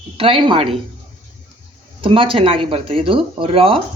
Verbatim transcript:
Try ಮಾಡಿ, ತುಂಬ ಚೆನ್ನಾಗಿ ಬರ್ತದೆ. ಇದು ರಾ